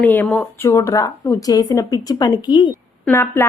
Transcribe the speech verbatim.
ఏమో చూడరా, నువ్వు చేసిన పిచ్చి పనికి నా ప్లాన్